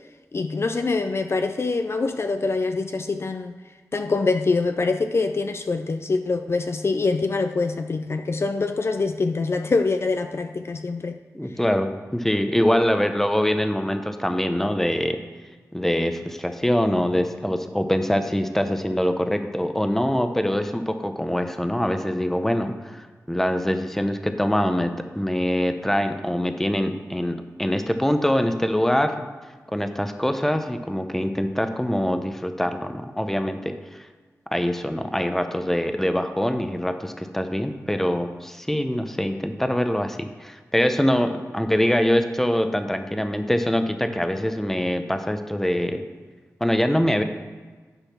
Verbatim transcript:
Y no sé, me, me parece, me ha gustado que lo hayas dicho así tan, tan convencido. Me parece que tienes suerte si lo ves así y encima lo puedes aplicar, que son dos cosas distintas, la teoría de la práctica siempre. Claro, sí, igual, a ver, luego vienen momentos también, ¿no? De, de frustración o, de, o, o pensar si estás haciendo lo correcto o no, pero es un poco como eso, ¿no? A veces digo, bueno, las decisiones que he tomado me, me traen o me tienen en, en este punto, en este lugar, con estas cosas y como que intentar como disfrutarlo, ¿no? Obviamente hay eso, ¿no? Hay ratos de, de bajón y hay ratos que estás bien, pero sí, no sé, intentar verlo así. Pero eso no, aunque diga yo esto tan tranquilamente, eso no quita que a veces me pasa esto de, bueno, ya no me,